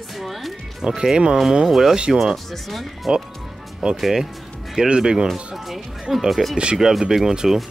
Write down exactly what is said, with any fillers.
This one. Okay, Mama. What else you want? This one. Oh, okay. Get her the big ones. Okay. Okay. She grabbed the big one too.